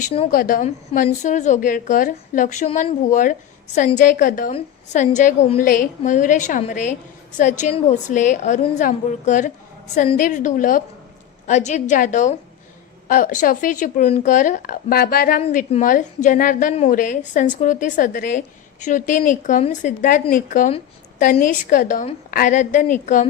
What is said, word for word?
विष्णू कदम, मनसूर जोगेळकर, लक्ष्मण भुवड, संजय कदम, संजय गोमले, मयुरेश आमरे, सचिन भोसले, अरुण जांभूळकर, संदीप दुलप, अजित जाधव, शफी चिपळूणकर, बाबाराम विटमल, जनार्दन मोरे, संस्कृती सदरे, श्रुती निकम, सिद्धार्थ निकम, तनिष कदम, आराध्य निकम,